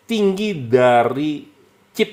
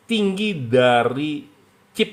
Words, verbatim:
tinggi dari chip